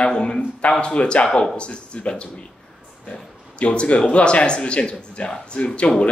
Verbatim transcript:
我们当初的架构不是资本主义，对，有这个我不知道现在是不是现存是这样，是就我认